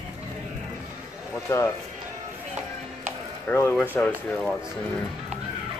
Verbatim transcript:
What's up? I really wish I was here a lot sooner.